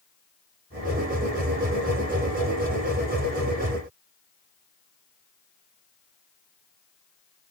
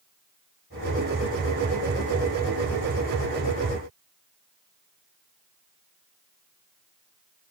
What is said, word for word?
(no speech)